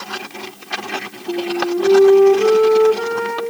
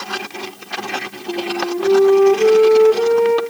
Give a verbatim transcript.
(no speech)